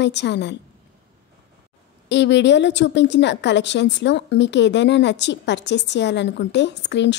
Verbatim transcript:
My channel. ఈ వీడియోలో చూపించిన కలెక్షన్స్లో మీకు ఏదైనా నచ్చి పర్చేస్ చేయాలనుకుంటే స్క్రీన్